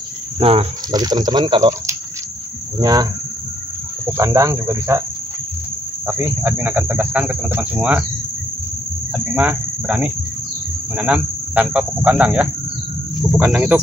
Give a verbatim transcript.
Nah, bagi teman-teman kalau punya pupuk kandang juga bisa, tapi admin akan tegaskan ke teman-teman semua, admin mah berani menanam tanpa pupuk kandang ya. Pupuk kandang itu